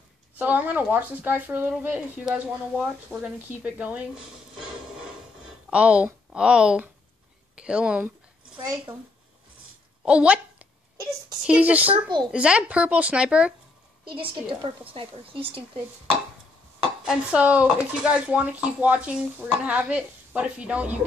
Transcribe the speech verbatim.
So I'm going to watch this guy for a little bit. If you guys want to watch, we're going to keep it going. Oh. Oh. Kill him. Break him. Oh, what? He just skipped he just, purple. Is that a purple sniper? He just skipped yeah. a purple sniper. He's stupid. And so, if you guys want to keep watching, we're going to have it. But if you don't, you